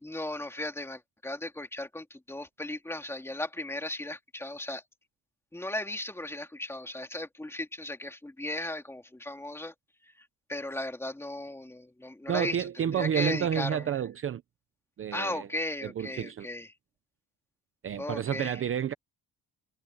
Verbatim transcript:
No, no, fíjate, me acabas de corchar con tus dos películas, o sea, ya la primera sí la he escuchado, o sea, no la he visto, pero sí la he escuchado, o sea, esta de Pulp Fiction sé que es full vieja y como full famosa, pero la verdad no, no, no, no la he No, visto, Tie- Tiempos tendría que Violentos es la dedicarme. traducción Ah, ok, de, de ok, Pulp ok, Fiction. Eh, por eso te la ok. tiré en